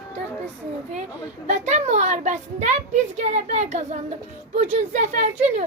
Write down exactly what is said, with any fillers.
dördüncü sinifi Vətən müharibəsində biz qələbə qazandıq. Bugün zəfər günü